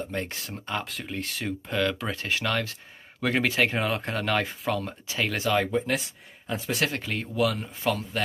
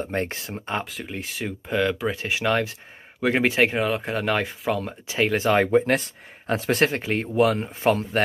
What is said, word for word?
that makes some absolutely superb British knives. We're going to be taking a look at a knife from Taylor's Eye Witness, and specifically one from their